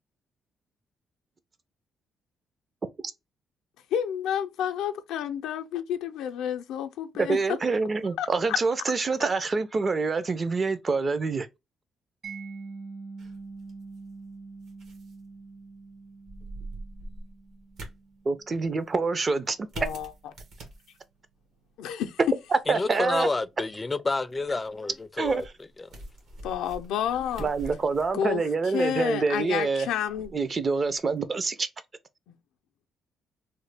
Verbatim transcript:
من فقط خندم میگیره به رضا و به آخه جفتش رو تخریب میکنی بعد میگی بیایید بالا دیگه. گفتی دیگه پر شد. اینو تو نباید بگی، اینو بقیه در مورد تو باید بگم. بابا بنده خدا هم پلیر لژندریه، کم... یکی دو قسمت بازی کرد.